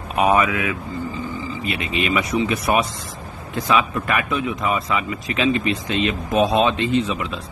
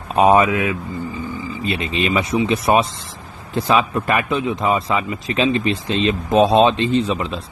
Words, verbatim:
और ये देखिए ये मशरूम के सॉस के साथ पोटैटो जो था और साथ में चिकन के पीस थे, ये बहुत ही ज़बरदस्त।